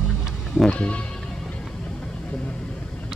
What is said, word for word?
Okay.